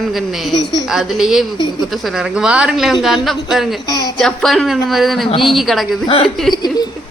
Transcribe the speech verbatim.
அதுலயே குத்த சொன்னாருங்க. வாருங்களேன் உங்க அண்ணன் பாருங்க, ஜப்பான் மாதிரி தானே வீங்கி கிடக்குது.